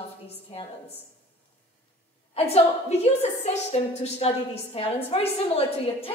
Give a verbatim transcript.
of these talents. And so we use a system to study these talents, very similar to your